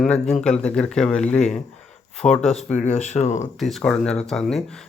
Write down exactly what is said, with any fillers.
చిన్న జింకల దగ్గరికి వెళ్ళి ఫొటోస్ వీడియోస్ తీసుకోవడం జరుగుతుంది.